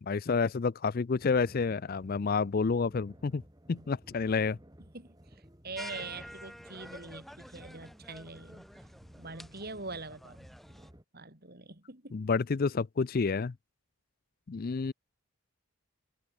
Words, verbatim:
भाई साहब ऐसे तो काफी कुछ है वैसे, अ, मैं मार बोलूंगा फिर अच्छा नहीं लगेगा। ए ऐसी कोई चीज नहीं है ठीक है जो अच्छा नहीं लगेगा। बढ़ती है वो वाला बता, फालतू नहीं। बढ़ती तो सब कुछ ही है। हम्म,